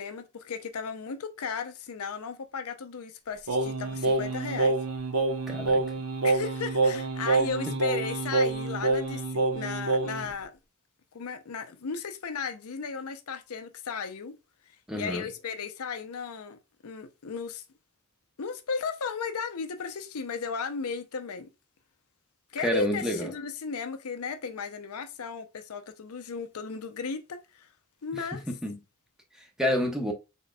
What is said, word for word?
porque aqui tava muito caro o sinal, eu não vou pagar tudo isso pra assistir, tava cinquenta reais. Aí eu esperei sair lá na, Disney- na, na, como é- na- não sei se foi na Disney ou na Star Channel que saiu, e aí eu Uhum. esperei sair no, no- nos, nos plataformas aí da vida pra assistir, mas eu amei também. Cara, é Queria ter muito legal. assistido no cinema, que, né, tem mais animação, o pessoal tá tudo junto, todo mundo grita, mas Cara, é muito bom.